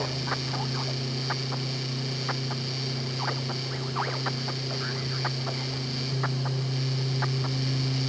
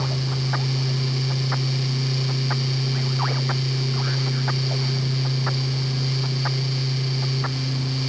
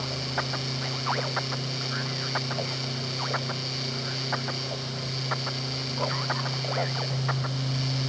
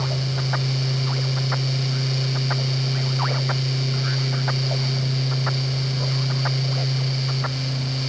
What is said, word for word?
(no speech)